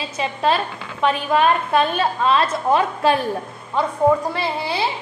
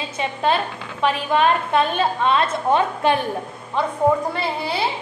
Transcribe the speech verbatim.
chapter परिवार कल, आज और कल, और फोर्थ में है